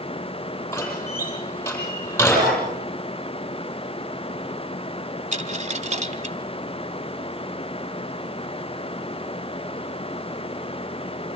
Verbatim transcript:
(no speech)